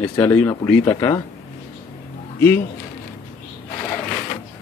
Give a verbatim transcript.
Este ya le di una pulidita acá y